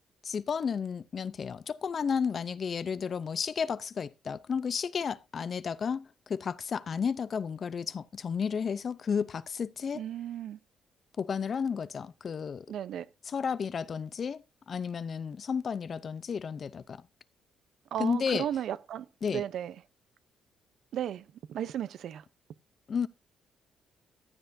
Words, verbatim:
집어넣으면 돼요. 조그마한 만약에 예를 들어 뭐 시계 박스가 있다. 그럼 그 시계 안에다가 그 박스 안에다가 뭔가를 정 정리를 해서 그 박스째 음. 보관을 하는 거죠. 그 네네. 서랍이라든지 아니면은 선반이라든지 이런 데다가. 아 근데 그러면 약간 네. 네네. 네. 말씀해 주세요. 음